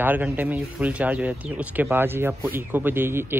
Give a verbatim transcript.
चार घंटे में ये फुल चार्ज हो जाती है। उसके बाद ये आपको इको भी देगी।